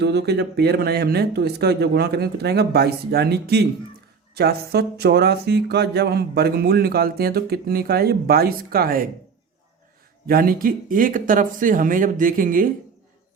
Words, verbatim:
दो दो के जब पेयर बनाए हमने तो इसका जब गुणा करेंगे कितना आएगा बाईस, यानी कि चार सौ चौरासी का जब हम वर्गमूल निकालते हैं तो कितने का है ये बाईस का है। यानी कि एक तरफ से हमें जब देखेंगे